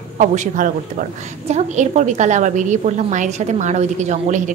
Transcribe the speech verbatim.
অবশ্যই ভালো করতে পারো। যাই হোক, এরপর বিকালে আবার বেরিয়ে পড়লাম মায়ের সাথে। মারা ওইদিকে জঙ্গলে হেঁটে